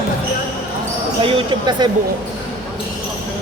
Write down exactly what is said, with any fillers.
Sa YouTube kasi buo.